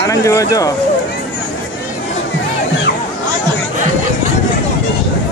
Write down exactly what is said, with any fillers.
Kanan juga, Jo.